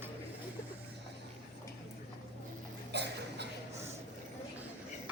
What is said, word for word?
(no speech)